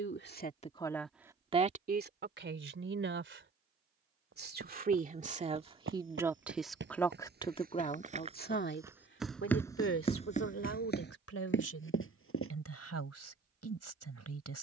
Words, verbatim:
said the collar. "That is occasion enough." To free himself, he dropped his clock to the ground outside, when it burst with a loud explosion, and the house instantly disappeared.